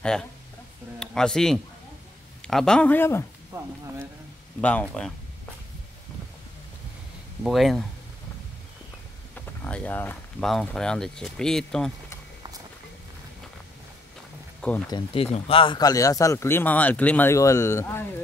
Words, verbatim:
Allá. Así. Ah, vamos allá, va. Vamos a ver. Vamos para allá. Bueno. Allá vamos para allá donde Chepito. Contentísimo. Ah, calidad está el clima, el clima digo el...